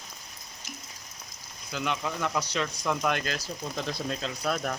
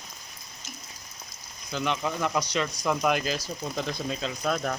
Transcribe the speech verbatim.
So naka, naka shorts lang tayo guys, pupunta doon sa may kalsada.